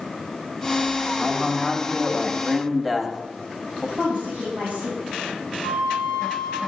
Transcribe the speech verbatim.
I'll hung out to it like grim death. I'll promise to keep my secret.